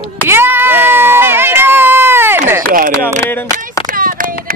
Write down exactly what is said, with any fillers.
Yay, Aiden! Nice shot, Aiden. Nice job, Aiden.